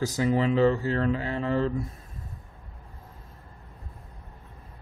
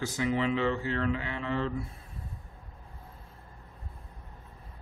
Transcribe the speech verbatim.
focusing window here in the anode.